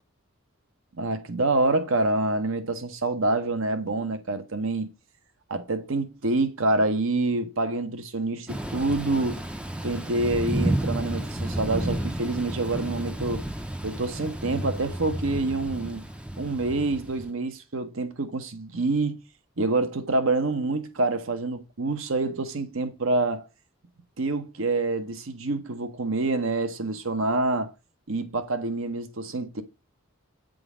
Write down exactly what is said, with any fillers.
Ah, que da hora, cara. Uma alimentação saudável, né? É bom, né, cara? Também até tentei, cara, aí paguei nutricionista e tudo. Tentei aí entrar na alimentação saudável, só que infelizmente agora no momento eu, eu tô sem tempo. Até foquei aí um, um mês, dois meses, foi o tempo que eu consegui. E agora eu tô trabalhando muito, cara, fazendo curso, aí eu tô sem tempo para ter o que é decidir o que eu vou comer, né? Selecionar, ir para academia mesmo, tô sem tempo.